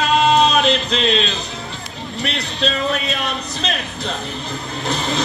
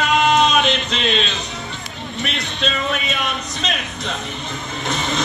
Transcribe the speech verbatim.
It is Mister Leon Smith.